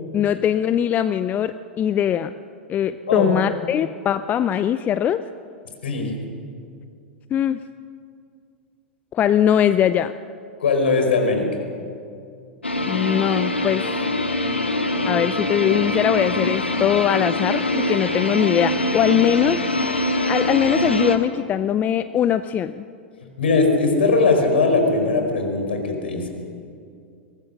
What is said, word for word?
No tengo ni la menor idea. Eh, tomate, Oh, papa, maíz y arroz. sí. Mm, ¿Cuál no es de allá? ¿Cuál no es de América? No, pues, a ver si te soy sincera, voy a hacer esto al azar porque no tengo ni idea. O al menos, al, al menos ayúdame quitándome una opción. Mira, es- está relacionado a la primera pregunta que te hice.